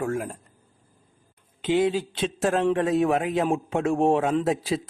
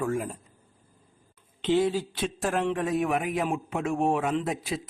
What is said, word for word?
வரையப்பட்டுள்ளன. கேலிச் சித்திரங்களை வரைய முற்படுவோர் அந்த சித்திர